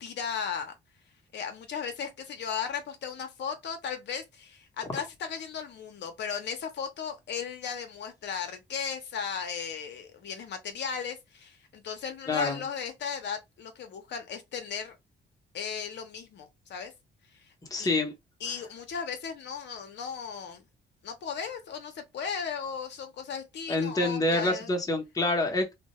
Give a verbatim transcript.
tira, eh, muchas veces, qué sé yo, agarra y postea una foto, tal vez atrás está cayendo el mundo, pero en esa foto él ya demuestra riqueza, eh, bienes materiales. Entonces lo- Claro, los de esta edad lo que buscan es tener eh, lo mismo, ¿sabes? Y, sí, y muchas veces no, no, no, no podés o no se puede o son cosas de destino o entender la que... situación, claro.